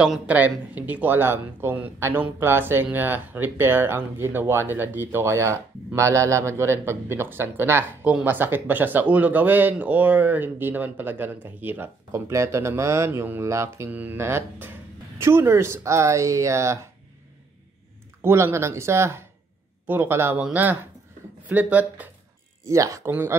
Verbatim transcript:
Itong trem, hindi ko alam kung anong klaseng uh, repair ang ginawa nila dito, kaya malalaman ko rin pag binuksan ko na kung masakit ba siya sa ulo gawin or hindi naman pala ganun kahirap. Kompleto naman yung locking nut. Tuners ay uh, kulang na ng isa, puro kalawang na. Flip it. Yeah, kung